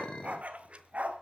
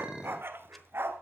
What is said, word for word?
(no speech)